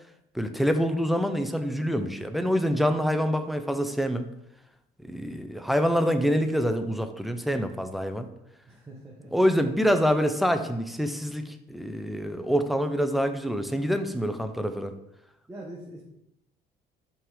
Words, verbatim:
böyle telef olduğu zaman da insan üzülüyormuş ya. Ben o yüzden canlı hayvan bakmayı fazla sevmem. Ee, hayvanlardan genellikle zaten uzak duruyorum. Sevmem fazla hayvan. O yüzden biraz daha böyle sakinlik, sessizlik e, ortamı biraz daha güzel oluyor. Sen gider misin böyle kamplara falan? Ya